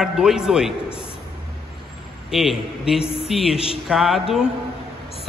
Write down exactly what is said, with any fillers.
dois oitos. E desci esticado,